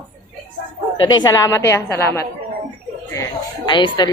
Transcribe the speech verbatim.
So, te, salamat eh. Salamat. Ayos